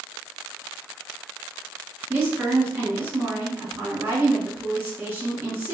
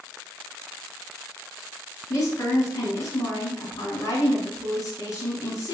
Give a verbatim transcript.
Miss Kern and Miss Morin upon arriving at the police station insisted